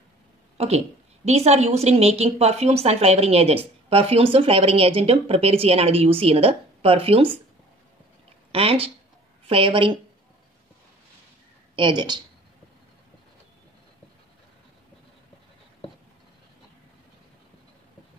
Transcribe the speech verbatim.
Okay, these are used in making perfumes and flavoring agents. Perfumes and flavoring agent prepare cheyananu idu use cheyyunnathu. Perfumes and flavoring agent.